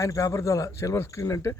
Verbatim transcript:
ఆయన పేపర్ ద్వారా silver screen అంటే